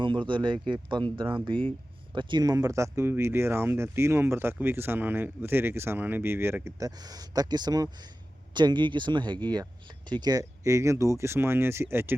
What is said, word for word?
ਨਵੰਬਰ ਤੋਂ ਲੈ ਕੇ ਪੰਦਰਾਂ ਵੀਹ ਪੱਚੀ ਨਵੰਬਰ ਤੱਕ ਵੀ ਬਿਜਲੀ ਆਰਾਮ ਦੇ ਤੀਹ ਨਵੰਬਰ ਤੱਕ ਵੀ ਕਿਸਾਨਾਂ ਨੇ ਬਥੇਰੇ ਕਿਸਾਨਾਂ ਨੇ ਬੀਜ ਵਗੈਰਾ ਕੀਤਾ। ਤਾਂ ਕਿਸਮ ਚੰਗੀ ਕਿਸਮ ਹੈਗੀ ਆ, ਠੀਕ ਹੈ। ਇਹਦੀਆਂ ਦੋ ਕਿਸਮਾਂ ਆਈਆਂ ਸੀ, ਐਚ